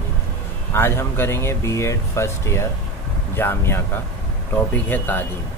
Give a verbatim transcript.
आज हम करेंगे बीएड फर्स्ट ईयर जामिया का। टॉपिक है तालीम।